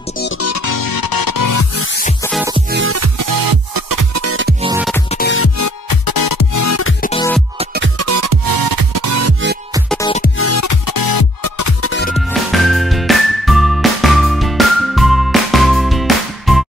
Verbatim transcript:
(no speech)